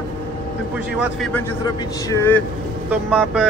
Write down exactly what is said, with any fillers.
Tym później łatwiej będzie zrobić tą mapę